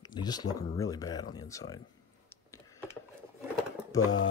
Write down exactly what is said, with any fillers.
they just look really bad on the inside. But